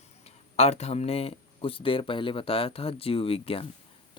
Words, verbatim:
अर्थ हमने कुछ देर पहले बताया था जीव विज्ञान।